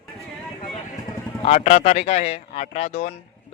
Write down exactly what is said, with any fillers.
अठरा तारीख आहे, अठरा दोन